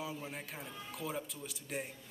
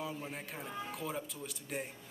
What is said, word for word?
Long one that kind of caught up to us today.